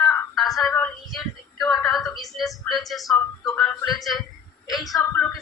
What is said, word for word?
তাছাড়া নিজের কেউ একটা হয়তো বিজনেস খুলেছে, সব দোকান খুলেছে, এই সবগুলোকে